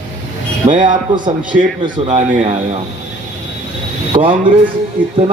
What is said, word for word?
मैं आपको संक्षेप में सुनाने आया हूं। कांग्रेस इतना